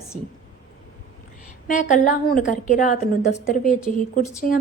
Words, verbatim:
ਸੀ। ਮੈਂ ਇਕੱਲਾ ਹੋਣ ਕਰਕੇ ਰਾਤ ਨੂੰ ਦਫ਼ਤਰ ਵਿੱਚ ਹੀ ਕੁਰਸੀਆਂ